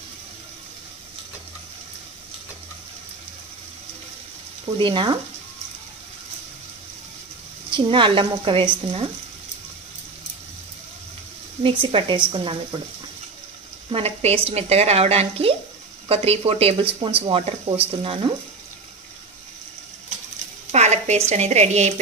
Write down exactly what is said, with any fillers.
పుదీనా, చిన్న అల్లం ముక్క వేస్తున్నా. మిక్సీ పట్టేసుకుందాం. ఇప్పుడు మనకు పేస్ట్ మెత్తగా రావడానికి ఒక three four table spoons water పోస్తున్నాను. పాలక్ పేస్ట్ అనేది రెడీ అయిపోయింది.